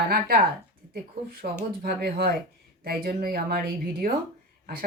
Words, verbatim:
রান্নাটা যাতে খুব সহজভাবে হয়, তাই জন্যই আমার এই ভিডিও। আশা